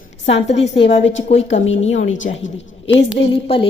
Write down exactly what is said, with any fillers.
ਸੰਤ ਦੀ ਸੇਵਾ ਵਿੱਚ ਕੋਈ ਕਮੀ ਨਹੀਂ ਆਉਣੀ ਚਾਹੀਦੀ। ਇਸ ਦੇ ਲਈ ਭਲੇ